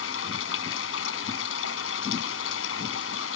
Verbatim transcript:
(no speech)